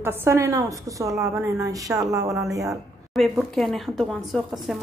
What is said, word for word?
qasanayna isku soo laabanayna insha Allah walaalayaal bay burkeena hadda waan soo qasay